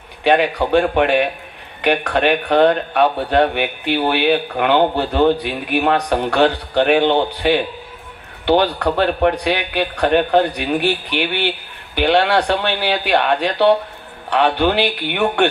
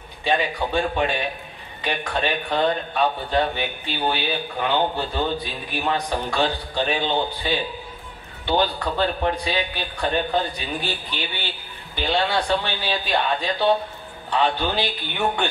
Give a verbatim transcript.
ત્યારે ખબર પડે કે ખરેખર આ બધા વ્યક્તિઓએ ઘણો બધો જિંદગીમાં સંઘર્ષ કરેલો છે. તો જ ખબર પડશે કે ખરેખર જિંદગી કેવી પહેલાના સમયની હતી. આજે તો આધુનિક યુગ